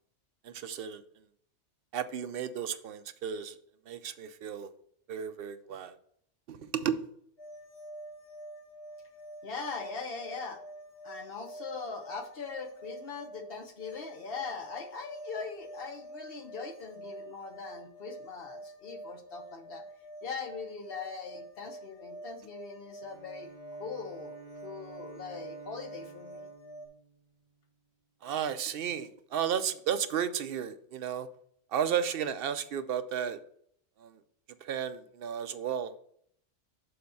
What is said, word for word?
interested and happy you made those points because it makes me feel very, very glad. Yeah, yeah, yeah, yeah. And also after Christmas, the Thanksgiving, yeah, I, I enjoy, I really enjoy Thanksgiving more than Christmas Eve or stuff like that. Yeah, I really like Thanksgiving. Thanksgiving is a very cool, cool like holiday for me. Ah, I see. Oh, that's that's great to hear. You know, I was actually going to ask you about that, um, Japan. You know, as well.